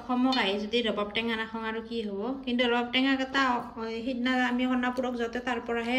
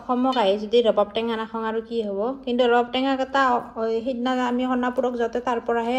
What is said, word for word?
অসমক আহি যদি ৰবাব টেঙা নাখাওঁ আৰু কি হ'ব কিন্তু ৰবাব টেঙা কেইটা সিদিনা আমি সন্নাপুৰক যাওঁতে তাৰ পৰাহে